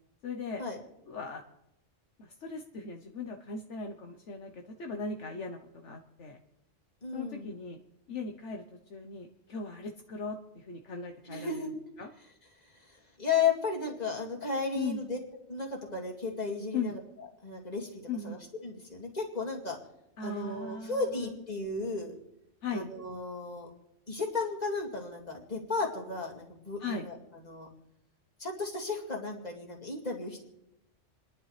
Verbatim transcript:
それで、はい。わま、ストレスっていうふうには自分では感じてないのかもしれないけど、例えば何か嫌なことがあって、うその時ん。に家に帰る途中に、今日はあれ作ろうっていうふうに考えて帰られるんですか？いや、やっぱりなんかあの帰りのうん。電車の中とかで携帯いじりながうん。ら、なんかレシピとうんうん。か探してるんですよね。結構なんか、ああの、フーディーってあ。いう、あはい。の、伊勢丹かなんかのなんかデパートが、なんかぶなんかはい。あの、ちゃんとしたシェフかなんかになんかインタビューし